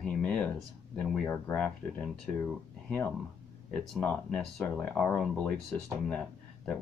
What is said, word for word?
Elohim is, then we are grafted into Him. It's not necessarily our own belief system that